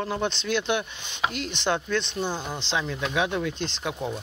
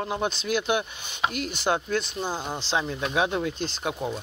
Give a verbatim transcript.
цвета и, соответственно, сами догадываетесь, какого.